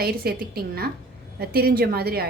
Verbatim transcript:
தயிர் சேர்த்துக்கிட்டிங்கன்னா திரிஞ்ச மாதிரி ஆகிடும்.